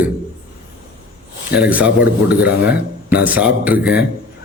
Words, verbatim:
எனக்கு சாப்பாடு போட்டுக்கிறாங்க, நான் சாப்பிட்ருக்கேன்.